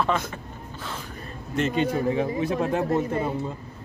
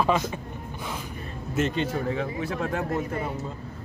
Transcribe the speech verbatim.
देख ही छोड़ेगा, मुझे पता है बोलता रहूँगा।